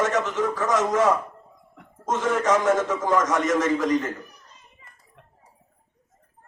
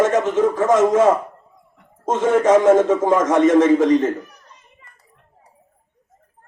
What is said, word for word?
का बुजुर्ग खड़ा हुआ, उसने कहा मैंने तो कमा खा लिया, मेरी बलि ले लो।